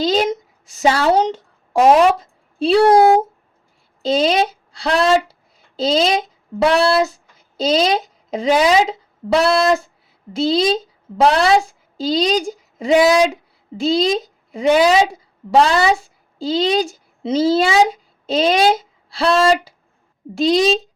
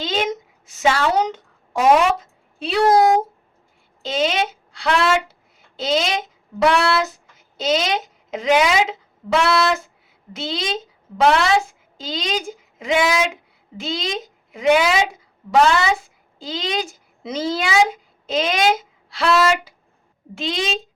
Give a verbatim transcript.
in sound of U. A hut, a bus, a red bus. The bus is red. The red bus is near a hut. The